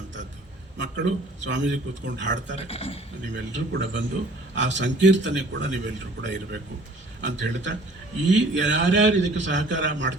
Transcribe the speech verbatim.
ಅಂತದ್ದು. ಮಕ್ಕಳು ಸ್ವಾಮೀಜಿ ಕೂತ್ಕೊಂಡು ಹಾಡ್ತಾರೆ, ನೀವೆಲ್ಲರೂ ಕೂಡ ಬಂದು ಆ ಸಂಕೀರ್ತನೆ ಕೂಡ ನೀವೆಲ್ಲರೂ ಕೂಡ ಇರಬೇಕು ಅಂತ ಹೇಳ್ತಾ, ಈ ಯಾರ್ಯಾರು ಇದಕ್ಕೆ ಸಹಕಾರ ಮಾಡ್ತಾರೆ